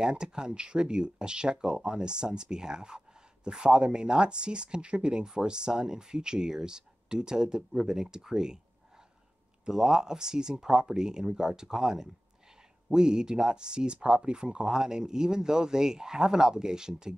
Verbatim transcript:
and to contribute a shekel on his son's behalf, the father may not cease contributing for his son in future years due to the rabbinic decree. The law of seizing property in regard to Kohanim. We do not seize property from Kohanim even though they have an obligation to